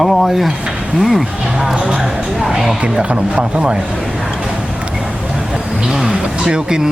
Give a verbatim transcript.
อร่อยอืมลองกินกับขนมปังสักหน่อยอืมฟิลกิน